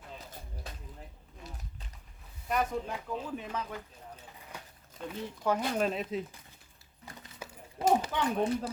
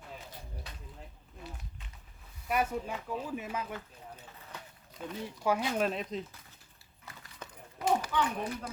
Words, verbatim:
ล่าสุดนะก็วุ่นเหนื่อยมากเลยเดี๋ยวนี้คอแห้งเลยนะเอฟซีโอ้กล้องผม